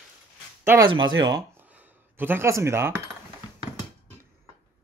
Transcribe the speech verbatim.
따라하지 마세요. 부탄가스입니다.